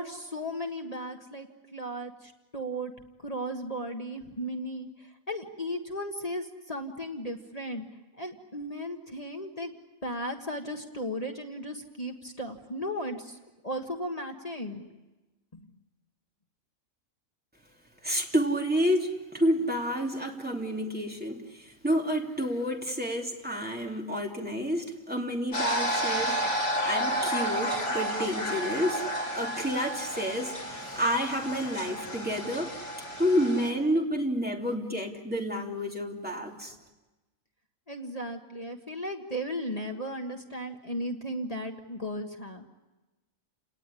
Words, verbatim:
So many bags like clutch, tote, crossbody, mini, and each one says something different. And men think that bags are just storage and you just keep stuff. No, it's also for matching. Storage to bags are communication. No, a tote says I'm organized. A mini bag says I'm cute but dangerous. A clutch says I have my life together. Men will never get the language of bags. Exactly. I feel like they will never understand anything that girls have.